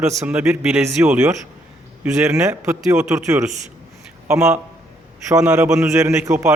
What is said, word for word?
Burasında bir bileziği oluyor. Üzerine pıt diye oturtuyoruz. Ama şu an arabanın üzerindeki o parça